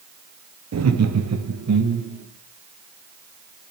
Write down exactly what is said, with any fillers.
(no speech)